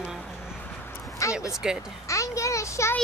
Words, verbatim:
And it was good. I'm gonna show you.